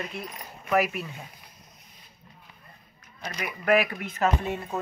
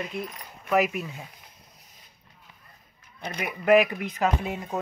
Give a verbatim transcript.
की पाइपिंग है और बैक भी इसका प्लेन को